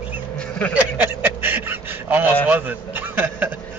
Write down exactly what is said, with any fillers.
Almost uh, wasn't.